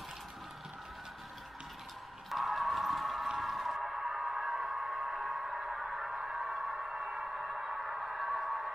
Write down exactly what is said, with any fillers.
(no speech)